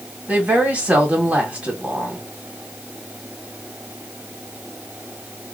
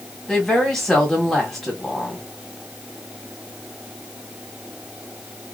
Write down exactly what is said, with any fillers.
They very seldom lasted long.